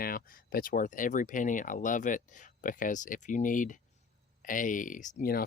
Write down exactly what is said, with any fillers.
now, but it's worth every penny. I love it because if you need a, you know,